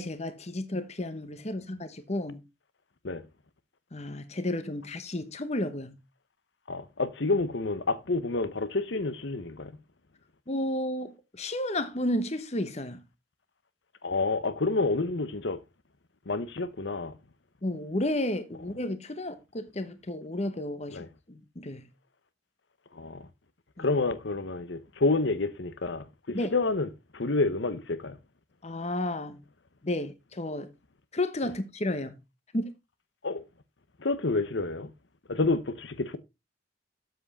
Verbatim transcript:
제가 디지털 피아노를 새로 사 가지고 네. 아 제대로 좀 다시 쳐 보려고요. 아. 아 지금은 그러면 악보 보면 바로 칠 수 있는 수준인가요? 뭐 쉬운 악보는 칠 수 있어요. 어. 아 그러면 어느 정도 진짜 많이 치셨구나. 뭐 오래 어. 오래 그 초등학교 때부터 오래 배워 가지고 네. 네. 어. 네. 그러면 그러면 이제 좋은 얘기했으니까 혹시 네. 싫어하는 부류의 음악이 있을까요? 아. 네. 저 트로트 같은 거 싫어해요. 어? 트로트 왜 싫어해요? 아 저도 뭐 이렇게 좋